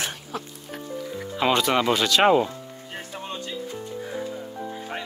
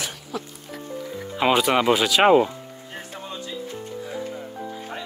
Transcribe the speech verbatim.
A może to na Boże Ciało?